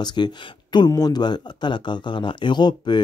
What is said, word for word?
parce que tout le monde va talaka na Europe